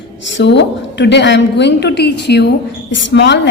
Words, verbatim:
So today I am going to teach you a small